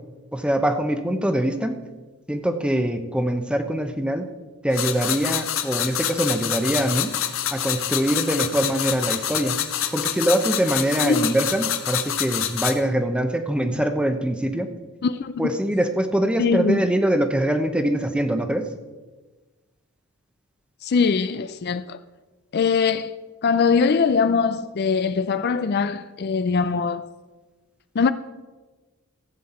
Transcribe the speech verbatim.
O sea, bajo mi punto de vista, siento que comenzar con el final te ayudaría, o en este caso me ayudaría a mí, a construir de mejor manera la historia. Porque si lo haces de manera inversa, parece que valga la redundancia, comenzar por el principio, pues sí, después podrías perder Sí, el hilo de lo que realmente vienes haciendo, ¿no crees? sí, es cierto. Eh, cuando yo digo, digamos, de empezar por el final, eh, digamos, no me